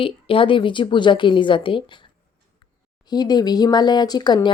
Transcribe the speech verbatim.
ह्या देवीची पूजा केली जाते. ही देवी हिमालयाची कन्या